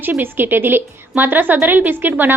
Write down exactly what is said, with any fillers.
ची बिस्किटे दिली. मात्र सदरील बिस्किट बनव